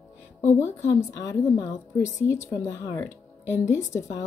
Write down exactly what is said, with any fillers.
But what comes out of the mouth proceeds from the heart, and this defiles